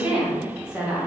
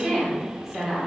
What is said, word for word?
understand," said I.